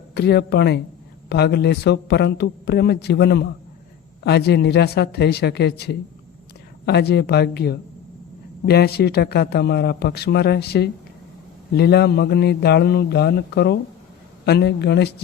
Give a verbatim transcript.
સક્રિયપણે ભાગ લેશો, પરંતુ પ્રેમ જીવનમાં આજે નિરાશા થઈ શકે છે. આજે ભાગ્ય બ્યાસી ટકા તમારા પક્ષમાં રહેશે. લીલા મગની દાળનું દાન કરો અને ગણેશ